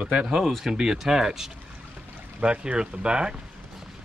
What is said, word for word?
But that hose can be attached back here at the back.